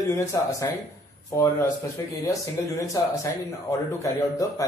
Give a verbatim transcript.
units are assigned for uh, specific areas. Single units are assigned in order to carry out the